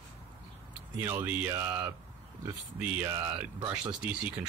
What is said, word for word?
you know, the uh, the, the uh, brushless D C controller.